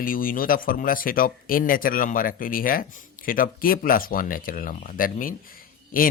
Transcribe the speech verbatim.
we know the formula set of n natural number actually here, set of k plus one natural number. That means